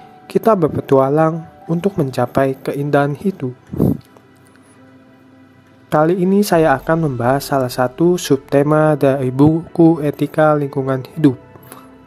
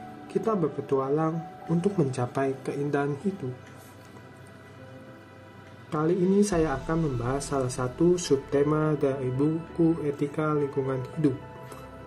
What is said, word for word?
kita berpetualang untuk mencapai keindahan hidup. Kali ini saya akan membahas salah satu subtema dari buku Etika Lingkungan Hidup.